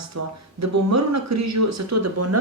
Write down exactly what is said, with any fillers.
Da bo umrl na križu, zato da bo